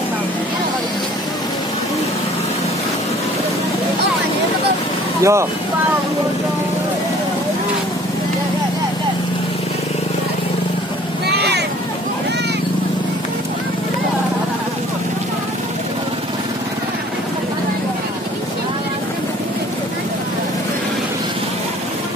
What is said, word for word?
Ya.